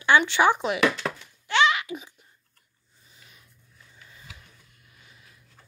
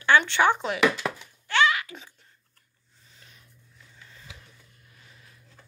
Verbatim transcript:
I'm chocolate.